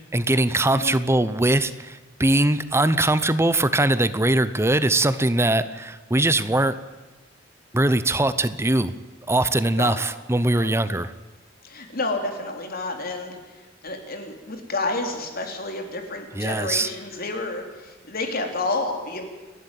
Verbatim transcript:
and getting comfortable with being uncomfortable for kind of the greater good is something that we just weren't really taught to do often enough when we were younger. No, definitely not. And, and, and with guys, especially of different yes. generations, they were they kept all